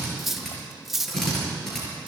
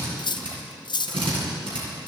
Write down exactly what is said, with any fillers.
(no speech)